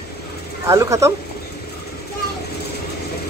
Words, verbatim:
आलू खत्म।